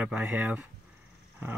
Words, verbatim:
I have.